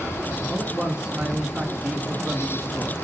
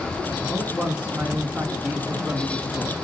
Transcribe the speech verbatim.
Most one smiling factory is locally destroyed.